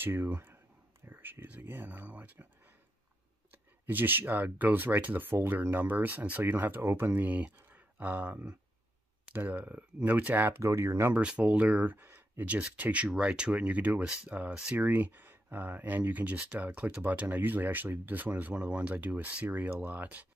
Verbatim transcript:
to, there she is again, I don't know why it's going. It just uh, goes right to the folder numbers, and so you don't have to open the um, the Notes app, go to your Numbers folder. It just takes you right to it, and you can do it with uh, Siri, uh, and you can just uh, click the button. I usually actually, this one is one of the ones I do with Siri a lot.